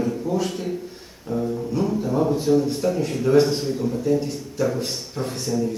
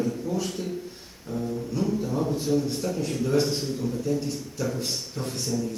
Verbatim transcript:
кошти, ну, та, мабуть, цього недостатньо, щоб довести свою компетентність та професіоналізм.